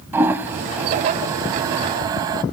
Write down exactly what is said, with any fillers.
(no speech)